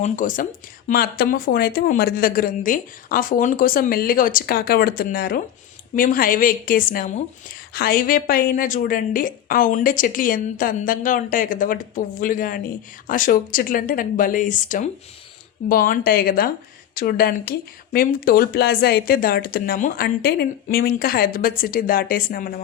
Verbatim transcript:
Phone కోసం. మా అత్తమ్మ ఫోన్ అయితే మా మరిది దగ్గర ఉంది. ఆ ఫోన్ కోసం మెల్లిగా వచ్చి కాకపడుతున్నారు. మేము హైవే ఎక్కేసినాము. హైవే పైన చూడండి ఆ ఉండే చెట్లు ఎంత అందంగా ఉంటాయి కదా, వాటి పువ్వులు కానీ ఆ షోక్ చెట్లు అంటే నాకు భలే ఇష్టం, బాగుంటాయి కదా చూడ్డానికి. మేము టోల్ ప్లాజా అయితే దాటుతున్నాము, అంటే నేను మేము ఇంకా హైదరాబాద్ సిటీ దాటేసినాం అన్నమాట.